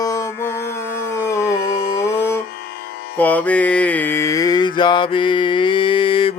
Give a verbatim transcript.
কবে যাবে